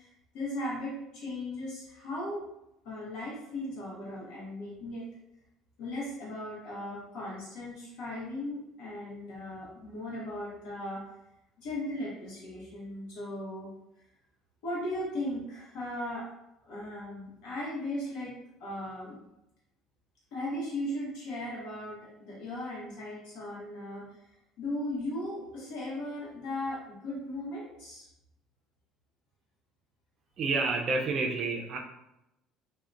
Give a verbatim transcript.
This habit changes how uh, life feels overall and making it less about uh, constant striving and uh, more about the gentle appreciation. So, what do you think? Uh, um, I wish like um, I wish you should share about the, your insights on uh, do you savor the good moments? Yeah, definitely.